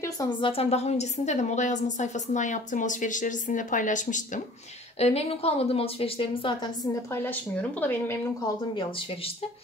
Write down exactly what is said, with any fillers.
diyorsanız zaten daha öncesinde de moda yazma sayfasından yaptığım alışverişleri sizinle paylaşmıştım. Memnun kalmadığım alışverişlerimi zaten sizinle paylaşmıyorum. Bu da benim memnun kaldığım bir alışverişti.